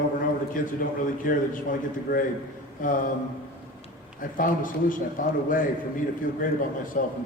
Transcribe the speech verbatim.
Over and over, the kids who don't really care, they just want to get the grade. Um, I found a solution. I found a way for me to feel great about myself.